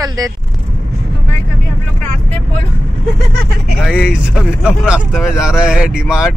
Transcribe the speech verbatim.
चल दे। तो गाइस अभी हम लोग रास्ते बोलो गाइस अभी हम रास्ते में जा रहे हैं डी मार्ट।